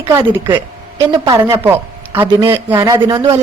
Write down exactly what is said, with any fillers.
ിരിക്ക് എന്ന് പറഞ്ഞപ്പോ അതിന് ഞാൻ അതിനൊന്നും